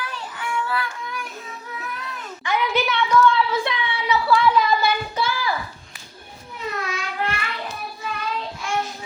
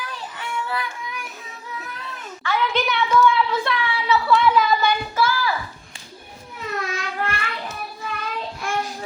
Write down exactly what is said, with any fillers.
Ano ginagawa mo sa ano ko, halaman ko?